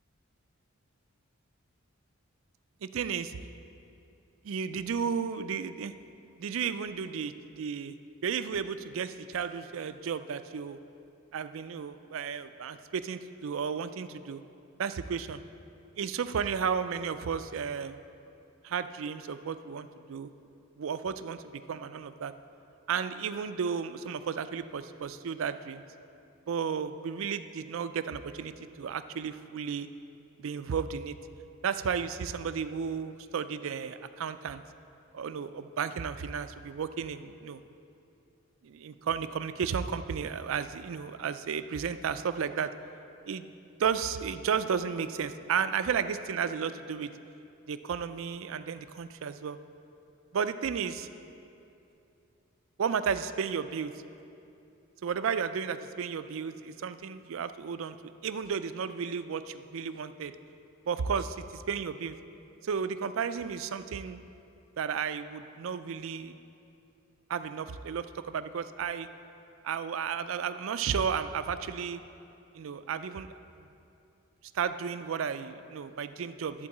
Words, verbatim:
The thing is, you did you the, did you even do the the were you even able to get the childhood uh, job that you have been, you know, uh, anticipating to do or wanting to do? That's the question. It's so funny how many of us uh, had dreams of what we want to do, of what we want to become, and all of that. And even though some of us actually purs- pursue that dreams, but we really did not get an opportunity to actually fully be involved in it. That's why you see somebody who studied uh, accountant or, no, or banking and finance will be working in, you know, in co- in the communication company uh, as, you know, as a presenter, stuff like that. It does it just doesn't make sense, and I feel like this thing has a lot to do with the economy and then the country as well. But the thing is, what matters is paying your bills. So whatever you are doing that is paying your bills is something you have to hold on to, even though it is not really what you really wanted. But of course, it is paying your bills. So the comparison is something that I would not really have enough a lot to talk about because I, I, I I'm not sure I'm, I've actually, you know, I've even start doing what I, you know, my dream job